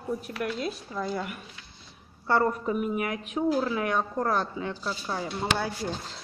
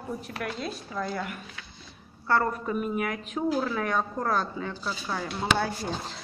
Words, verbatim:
У тебя есть твоя коровка миниатюрная, аккуратная какая, молодец.